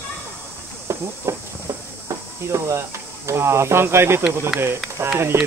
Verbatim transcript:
もっと疲労がもうさんかいめということで、さすがに言え